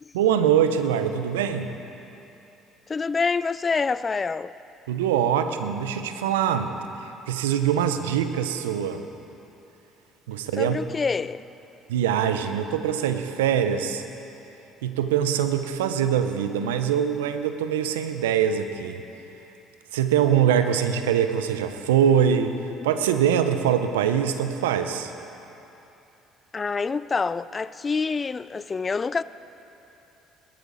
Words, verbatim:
Boa noite, Eduardo. Tudo bem? Tudo bem, e você, Rafael? Tudo ótimo. Deixa eu te falar. Preciso de umas dicas sua. Gostaria Sobre o muito. quê? Viagem. Eu tô para sair de férias e tô pensando o que fazer da vida, mas eu ainda tô meio sem ideias aqui. Você tem algum lugar que você indicaria que você já foi? Pode ser dentro, fora do país, tanto faz. Ah, então, aqui, assim, eu nunca